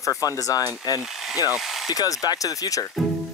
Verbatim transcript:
for fun design and, you know, because Back to the Future.